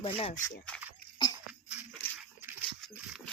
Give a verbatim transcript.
બનાવશે.